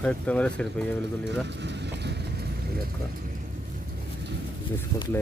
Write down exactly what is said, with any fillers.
एक तो मेरे सिर पे ये बिल्कुल ये देखो बिस्कुट ले